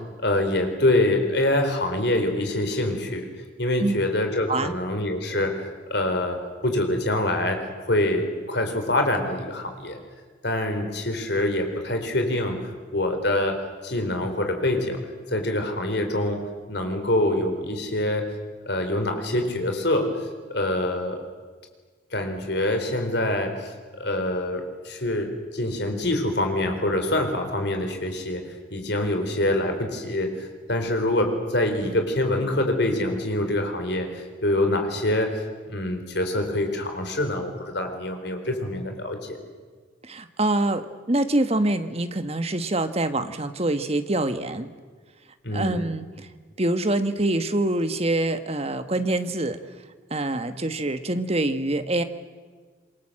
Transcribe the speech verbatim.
呃，也对 A I 行业有一些兴趣，因为觉得这可好啊。能也是，呃，不久的将来会快速发展的一个行业。但其实也不太确定我的技能或者背景在这个行业中能够有一些呃，有哪些角色。呃，感觉现在，呃，去进行技术方面或者算法方面的学习已经有些来不及。但是如果再以一个偏文科的背景进入这个行业，又有哪些，嗯，角色可以尝试呢？不知道你有没有这方面的了解？呃，那这方面你可能是需要在网上做一些调研。嗯。嗯，比如说你可以输入一些，呃，关键字，呃，就是针对于 A